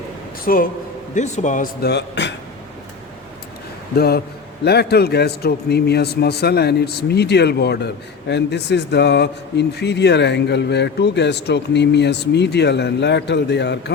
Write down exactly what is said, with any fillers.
So this was the the lateral gastrocnemius muscle and its medial border, and this is the inferior angle where two gastrocnemius medial and lateral they are